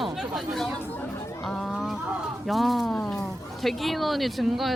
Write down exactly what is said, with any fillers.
아, 야, 대기 인원이 증가해.